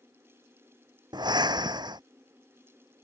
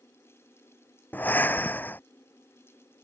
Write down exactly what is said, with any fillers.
(no speech)